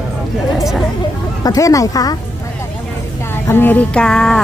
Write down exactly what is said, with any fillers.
ประเทศไหนคะอเมริกา